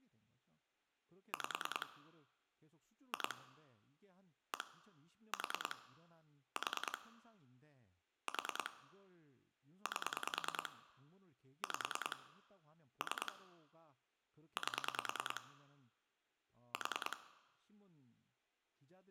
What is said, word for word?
하게 된 거죠. 그렇게 되면 이제 그거를 계속 수주를 줬는데 이게 한 이천이십 년부터 일어난 현상인데 이걸 윤석열 대통령 방문을 계기로 이렇게 했다고 하면 보도자료가 그렇게 나오는 건지 아니면은 어, 신문 기자들